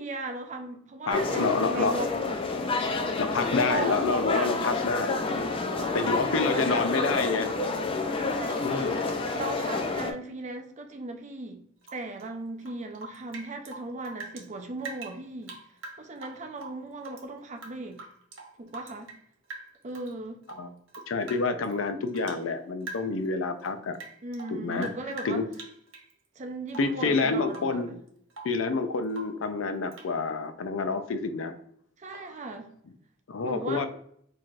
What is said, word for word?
เราทำเพราะว่าเราพักได้เราเราพักได้แต่อยู่ออฟฟิศเราจะนอนไม่ได้ไงฟรีแลนซ์ก็จริงนะพี่แต่บางทีเราทำแทบจะทั้งวันอ่ะสิบกว่าชั่วโมงอ่ะพี่เพราะฉะนั้นถ้าเราง่วงเราก็ต้องพักเบรกถูกป่ะคะเออใช่ที่ว่าทำงานทุกอย่างแหละมันต้องมีเวลาพักอ่ะถูกไหมถึงฟรีแลนซ์บางคนฟรีแลนซ์บางคนทำงานหนักกว่าพนักงานออฟฟิศอีกนะใช่ค่ะเพราะว่า